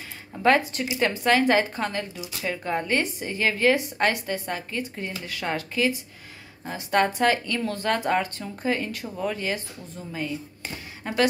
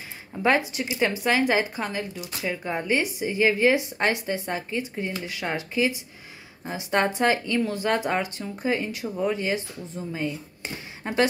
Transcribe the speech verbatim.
Բայց չգիտեմ, սա ինձ այդքան էլ դուր չէր գալիս եւ ես այս տեսակից Greenly շարքից ստացա իմ ուզած արդյունքը, ինչու որ ես ուզում էի։ Այնպես